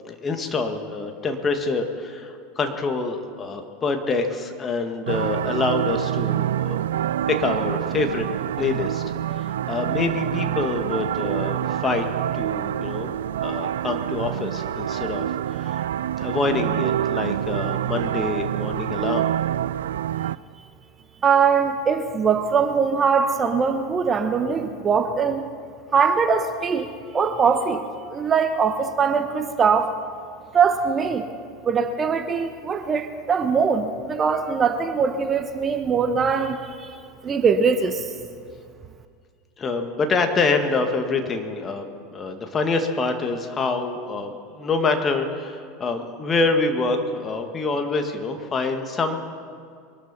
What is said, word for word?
install uh, temperature control uh, per decks and uh, allowed us to uh, pick our favorite playlist, uh, maybe people would uh, fight to you know uh, come to office instead of avoiding it like a Monday morning alarm. And if work from home had someone who randomly walked in, handed us tea or coffee, like office pantry staff, trust me, productivity would hit the moon because nothing motivates me more than free beverages. Uh, but at the end of everything, uh, uh, the funniest part is how uh, no matter um, where we work, uh, we always, you know, find some